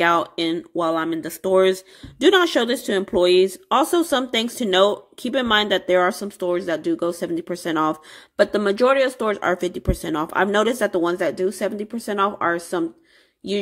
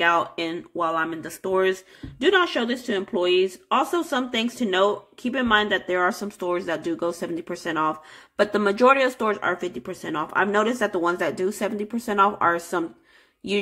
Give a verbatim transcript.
out in while I'm in the stores. Do not show this to employees. Also, some things to note. Keep in mind that there are some stores that do go seventy percent off, but the majority of stores are fifty percent off. I've noticed that the ones that do seventy percent off are some